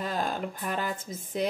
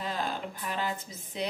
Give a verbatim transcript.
البهارات بزاف.